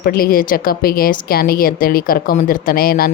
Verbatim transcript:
ಹಾಸ್ಪಿಟ್ಲಿಗೆ ಚೆಕಪ್ಪಿಗೆ ಸ್ಕ್ಯಾನಿಗೆ ಅಂತೇಳಿ ಕರ್ಕೊಂಬಂದಿರ್ತಾನೆ. ನಾನು